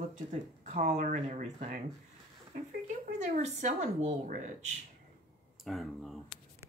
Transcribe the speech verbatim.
Looked at the collar and everything. I forget where they were selling Woolrich. I don't know.